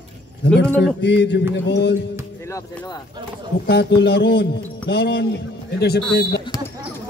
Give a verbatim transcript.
Number thirty, dribbling the ball. Bukato Laron. Laron intercepted.